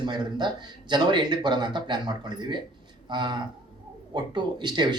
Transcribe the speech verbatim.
ಇರೋದ್ರಿಂದ ಜನವರಿ ಎಂಡಿಗೆ ಬರೋಣ ಅಂತ ಪ್ಲ್ಯಾನ್ ಮಾಡ್ಕೊಂಡಿದ್ದೀವಿ. ಒಟ್ಟು ಇಷ್ಟೇ ವಿಷಯ.